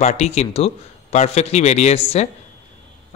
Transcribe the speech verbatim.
বাটি কিন্তু পারফেক্টলি বেরিয়ে এসছে।